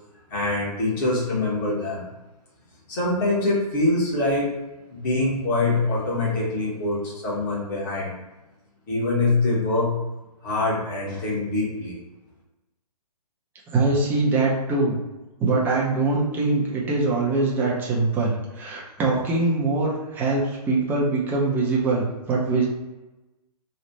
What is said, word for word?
and teachers remember them. Sometimes it feels like being quiet automatically puts someone behind, even if they work hard and think deeply. I see that too, but I don't think it is always that simple. Talking more helps people become visible, but